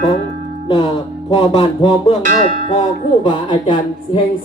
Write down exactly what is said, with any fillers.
ของพ่อบ้านพ่อเมืองเฮาพ่อครูบาอาจารย์แห่ง